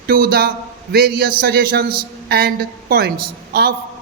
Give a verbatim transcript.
to the various suggestions and points of